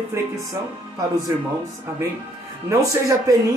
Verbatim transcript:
reflexão para os irmãos, amém? Não seja peninha